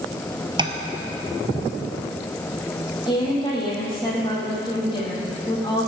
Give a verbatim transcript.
Gehen Italiener sarebbero aggiungere un